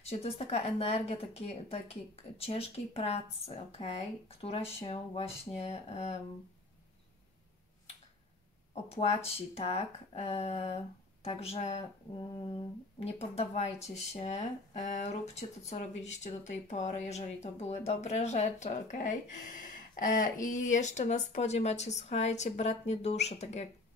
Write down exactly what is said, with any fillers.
Czyli to jest taka energia takiej, takiej ciężkiej pracy, okej, która się właśnie um, opłaci, tak? E, także um, nie poddawajcie się, e, róbcie to, co robiliście do tej pory, jeżeli to były dobre rzeczy, okej? E, I jeszcze na spodzie macie, słuchajcie, bratnie dusze, tak jak